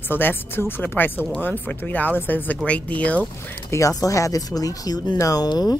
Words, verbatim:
So that's two for the price of one for three dollars. That is a great deal. They also have this really cute gnome.